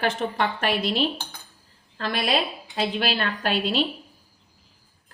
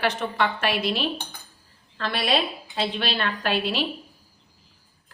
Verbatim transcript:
ಕಷ್ಟು ಉಪ್ಪು ಹಾಕ್ತಾ ಇದ್ದೀನಿ. ಆಮೇಲೆ ಅಜ್ವೈನ್ ಹಾಕ್ತಾ ಇದ್ದೀನಿ.